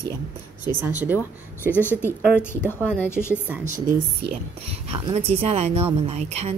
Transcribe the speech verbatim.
cm， 所以三十六啊，所以这是第二题的话呢，就是三十六 cm。好，那么接下来呢，我们来看